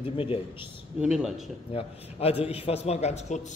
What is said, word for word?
Die Middle Ages. In the Middle Ages, ja. Ja, also ich fasse mal ganz kurz